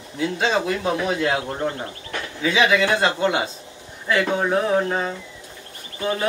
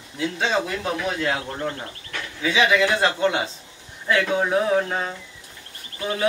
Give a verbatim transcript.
Nitaka kuimba moja ya Kolona. Nishatengeneza chorus. Eh, Kolona. Kolona.